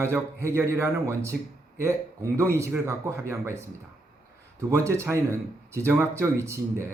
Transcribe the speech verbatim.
가족 해결이라는 원칙에 공동인식을 갖고 합의한 바 있습니다. 두 번째 차이는 지정학적 위치인데